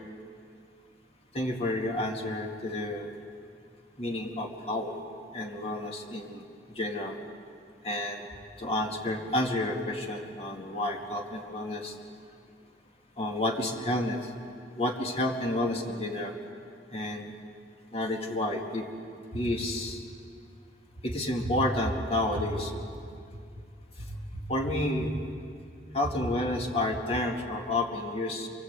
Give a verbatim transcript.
Thank you for your answer to the meaning of health and wellness in general. And to answer answer your question on why health and wellness, on what is healthness, what is health and wellness in general, and knowledge why it is it is important nowadays. For me, health and wellness are terms are often used